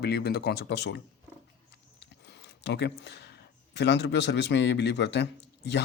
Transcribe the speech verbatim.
Believe in the concept of soul. Okay, फिलांथ्रोपी और service में ये बिलीव करते हैं।